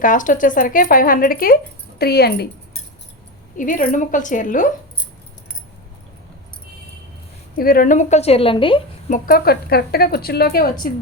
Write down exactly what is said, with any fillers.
Cost వచ్చేసరికి five హండ్రెడ్కి three అండి. ఇవి రెండు ముక్కల చీరలు, ఇవి రెండు ముక్కల చీరలు అండి. ముక్క కరెక్ట్గా కుర్చీల్లోకే వచ్చింది.